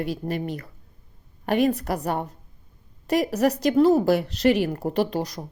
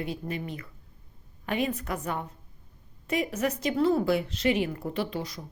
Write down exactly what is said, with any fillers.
відповідь не міг. А він сказав: «Ти застібнув би ширинку, Тотошу,